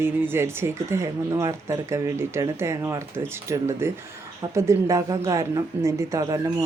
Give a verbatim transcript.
എന്ന് വിചാരിച്ചേക്ക് തേങ്ങ ഒന്ന് വറുത്തെടുക്കാൻ വേണ്ടിയിട്ടാണ് തേങ്ങ വറുത്ത് വെച്ചിട്ടുള്ളത്. അപ്പോൾ ഇത് ഉണ്ടാക്കാൻ കാരണം എൻ്റെ താത്താൻ്റെ